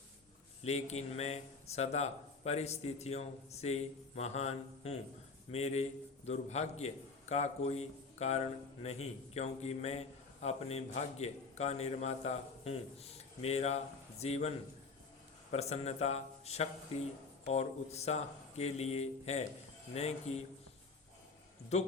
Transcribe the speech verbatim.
लेकिन मैं सदा परिस्थितियों से महान हूँ। मेरे दुर्भाग्य का कोई कारण नहीं, क्योंकि मैं अपने भाग्य का निर्माता हूँ। मेरा जीवन प्रसन्नता, शक्ति और उत्साह के लिए है, न कि दुख